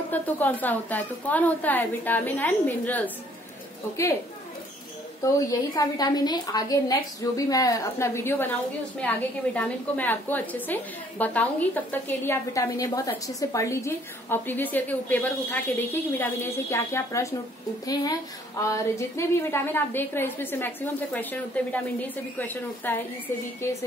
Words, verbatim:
तत्व कौन सा होता है? तो कौन होता है? Vitamin and minerals. ओके, तो यही था विटामिन ए। आगे नेक्स्ट जो भी मैं अपना वीडियो बनाऊंगी उसमें आगे के विटामिन को मैं आपको अच्छे से बताऊंगी। तब तक के लिए आप विटामिन ए बहुत अच्छे से पढ़ लीजिए और प्रीवियस ईयर के पेपर को उठा के देखिए कि विटामिन ए से क्या क्या प्रश्न उठे हैं। और जितने भी विटामिन आप देख रहे हैं इसमें से मैक्सिमम से क्वेश्चन उठते हैं। विटामिन डी से भी क्वेश्चन उठता है, ई से भी, के से